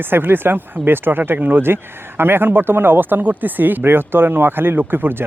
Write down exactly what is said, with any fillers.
Saiful Islam, best water technology. আমি এখন বর্তমানে অবস্থান করতেছি বৃহত্তর নোয়াখালী লক্ষ্মীপুর জেলা।